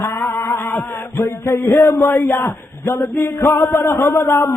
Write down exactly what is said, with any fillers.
वैसे हे मैया जल्दी खबर हमरा